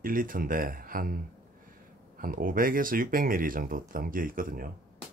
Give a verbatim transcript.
일 리터인데 한, 한 오백에서 육백 밀리리터 정도 담겨 있거든요.